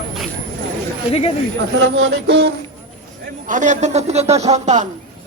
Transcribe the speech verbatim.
আসসালামু আলাইকুম। আমি একজন মুক্তিযোদ্ধার সন্তান।